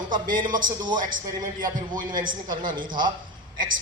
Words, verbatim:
उनका मेन मकसद वो एक्सपेरिमेंट या फिर वो इन्वेंशन करना नहीं था।